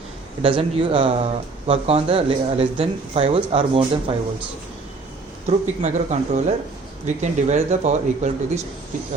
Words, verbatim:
it doesn't uh, work on the less than five volts or more than five volts. Through PIC microcontroller, we can divide the power equal to this